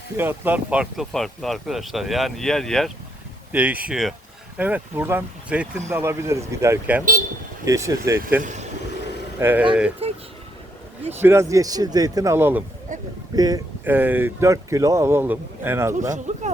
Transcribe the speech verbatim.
Fiyatlar farklı farklı arkadaşlar. Yani yer yer değişiyor. Evet, buradan zeytin de alabiliriz giderken. Yeşil zeytin. Ee, yeşil biraz yeşil zeytin alalım. Evet. Bir e, dört kilo alalım en azından.